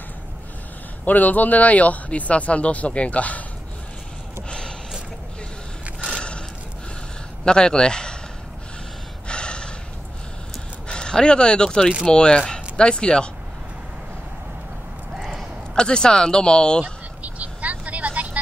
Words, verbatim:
俺望んでないよ、リスナーさん同士の喧嘩。仲良くね。ありがとうね、ドクトル、いつも応援。大好きだよ。あつしさん、どうもー。